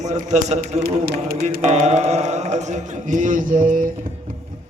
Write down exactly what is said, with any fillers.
समर्थ सद्गुरु महावीर महाराज की जय।